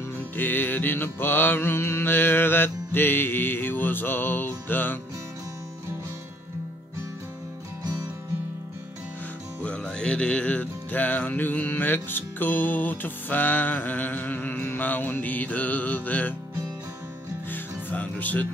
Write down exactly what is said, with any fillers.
Dead in the barroom there, that day was all done. Well, I headed down New Mexico to find my Juanita there. Found her sitting